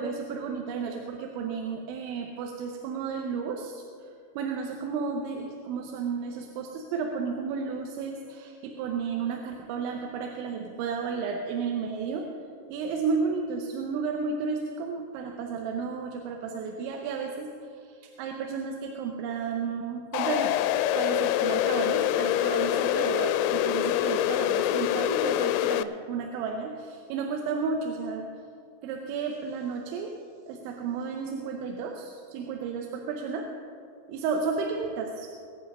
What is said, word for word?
Es súper bonita de noche porque ponen eh, postes como de luz. Bueno, no sé cómo, de, cómo son esos postes, pero ponen como luces y ponen una carpa blanca para que la gente pueda bailar en el medio. Y es muy bonito, es un lugar muy turístico para pasar la noche, para pasar el día. Y a veces hay personas que compran, compran para hacer una cabaña y no cuesta mucho, o sea, creo que la noche está como en cincuenta y dos por persona y son, son pequeñitas.